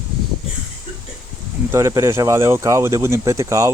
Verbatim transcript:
Анатолій переживає, о, каву, де будемо пити каву.